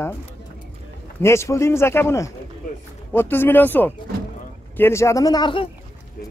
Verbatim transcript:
Necha pul deymiz aka buni? o'ttiz million so'm. Kelishadimi narxi?